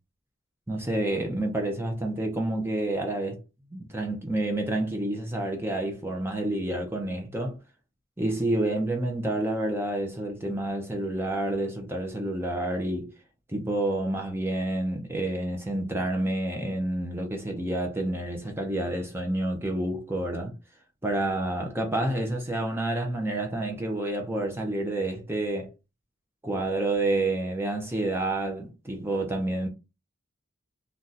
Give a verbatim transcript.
No sé, me parece bastante como que a la vez tranqui- me, me tranquiliza saber que hay formas de lidiar con esto. Y sí, voy a implementar la verdad eso del tema del celular, de soltar el celular y tipo más bien eh, centrarme en lo que sería tener esa calidad de sueño que busco, ¿verdad? Para capaz esa sea una de las maneras también que voy a poder salir de este cuadro de, de ansiedad, tipo también.